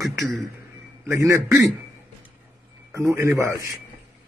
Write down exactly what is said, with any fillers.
culture la Guinée biri anu élevage